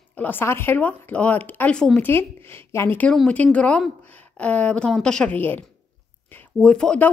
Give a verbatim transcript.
الاسعار حلوه، تلاقوها ألف ومتين يعني كيلو ميتين جرام ب تمنتاشر ريال، وفوق ده